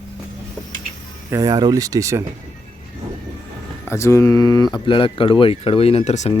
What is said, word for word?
हे आरवली स्टेशन. अजून आपल्याला कडवळी कडवळीनंतर संग